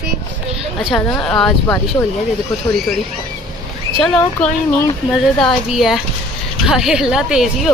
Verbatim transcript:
अच्छा ना आज बारिश हो रही है, ये देखो थोड़ी थोड़ी। चलो कोई नहीं, मज़ेदार भी है। हाय अल्लाह तेज़ी हो